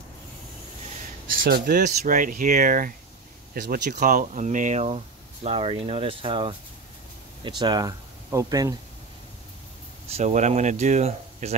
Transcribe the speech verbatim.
So this right here is what you call a male flower. You notice how it's uh, open. So what I'm going to do is